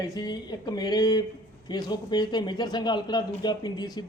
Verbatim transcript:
ਸੀ। ਇੱਕ ਮੇਰੇ Facebook page ਤੇ ਮੇਜਰ ਸਿੰਘ ਹਲਕੜਾ, ਦੂਜਾ ਪਿੰਦੀ ਸੀ